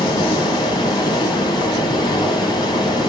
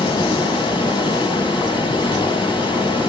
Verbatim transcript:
(no speech)